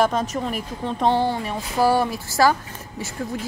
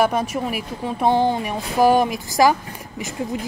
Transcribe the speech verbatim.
La peinture, on est tout content, on est en forme et tout ça. Mais je peux vous dire